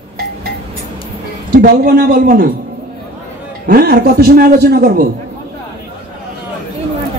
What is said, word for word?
কি বলবো না বলবো না? হ্যাঁ, আর কত সময় আলোচনা করবো?